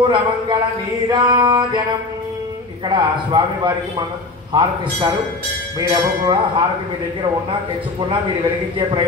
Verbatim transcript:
మంగళ నీరాజనం. ఇక్కడ స్వామి వారికి మన హారతి ఇస్తారు. మీరెవరు కూడా హారతి మీ దగ్గర ఉన్నా తెచ్చుకున్నా మీరు వెలిగించే ప్రయత్నం